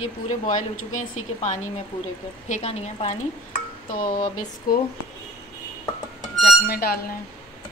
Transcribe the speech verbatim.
ये पूरे बॉयल हो चुके हैं इसी के पानी में, पूरे के फेंका नहीं है पानी। तो अब इसको जग में डालना है।